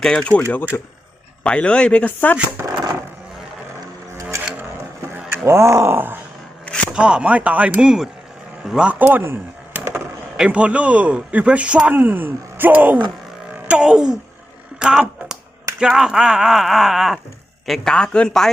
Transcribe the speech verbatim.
แกจะช่วยเหลือก็เถอะไปเลยเพกาซัสว้าท่าไม้ตายมืดดราก้อนเอ็มพอร์เลอร์อีเพชันโจโจกับจ้าแกกาเกินไป